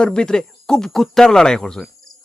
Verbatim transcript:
ভিতরে খুব কুত্তার লড়াই করছেন।